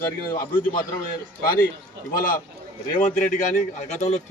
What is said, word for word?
జరిగిన అభివృద్ధి మాత్రమే. కానీ ఇవాళ రేవంత్ రెడ్డి కానీ గతంలో